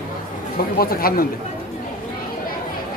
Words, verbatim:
저기 벌써 갔는데.